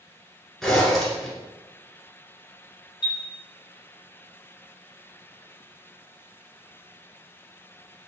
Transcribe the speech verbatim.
(no speech)